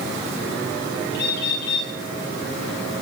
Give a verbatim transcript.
(no speech)